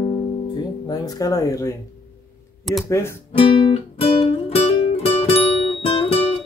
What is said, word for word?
¿sí? La misma escala de re. Y después